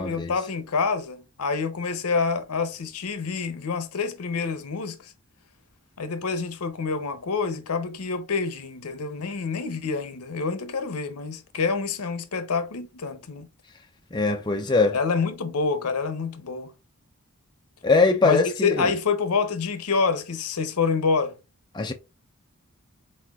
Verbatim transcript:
uma eu tava vez. em casa, aí eu comecei a, a assistir, vi, vi umas três primeiras músicas, aí depois a gente foi comer alguma coisa e acaba que eu perdi, entendeu? Nem, nem vi ainda. Eu ainda quero ver, mas porque é um, isso é um espetáculo e tanto, né? É, pois é. Ela é muito boa, cara, ela é muito boa. É, e Mas aí, parece cê- aí que foi por volta de que horas que vocês foram embora? a gente